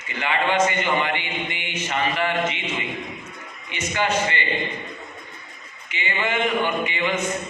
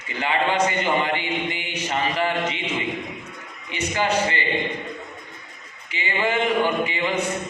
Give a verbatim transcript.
कि लाडवा से जो हमारी इतनी शानदार जीत हुई, इसका श्रेय केवल और केवल